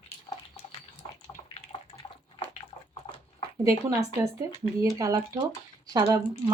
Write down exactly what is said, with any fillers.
দেখুন আস্তে আস্তে ঘিয়ের কালারটাও সাদা